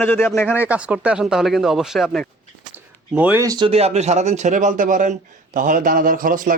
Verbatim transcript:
যদি আপনি এখানে কাজ করতে আসেন তাহলে কিন্তু অবশ্যই আপনি মহিষ যদি আপনি সারাদিন ছেড়ে পালতে পারেন তাহলে দানাদার খরচ লাগবে